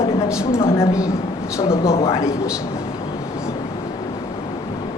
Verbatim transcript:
dengan sunnah Nabi sallallahu alaihi wasallam.